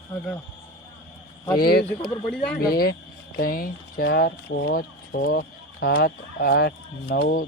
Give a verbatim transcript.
આગળ એક ખબર પડી જાય બે ત્રણ ચાર પાંચ છ સાત આઠ નવ